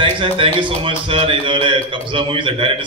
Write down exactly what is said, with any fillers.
Thanks, man. Thank you so much, sir. Kabza movies, the director.